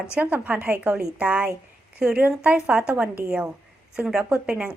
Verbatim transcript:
เชื่อมสัมพันธ์ไทยเกาหลีใต้คือเรื่องใต้ฟ้าตะวันเดียวซึ่งรับบทเป็นนาง